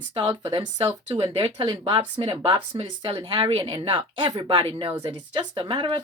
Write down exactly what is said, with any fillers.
installed for themselves too, and they're telling Bob Smith, and Bob Smith is telling Harry, and, and now everybody knows that it's just a matter of